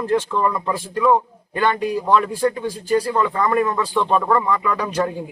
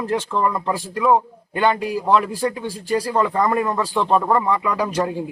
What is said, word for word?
చేసుకోవాలన్న పరిస్థితిలో ఇలాంటి వాళ్ళు విజిట్ విజిట్ చేసి వాళ్ళ ఫ్యామిలీ మెంబర్స్ తో పాటు కూడా మాట్లాడడం జరిగింది.